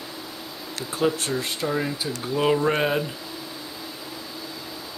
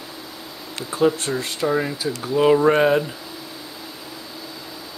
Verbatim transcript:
The clips are starting to glow red.